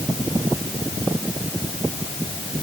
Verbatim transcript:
(no speech)